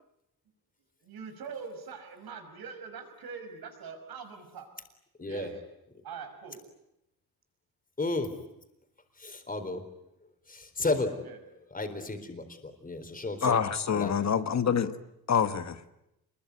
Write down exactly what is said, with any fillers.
You chose something mad. Yeah, that's crazy. That's an album cut. Yeah. Alright, cool. Mm. I'll go. Seven. Yeah. I ain't gonna say too much, but yeah, it's a short. Ah, so man, I'm, I'm gonna. Oh, okay.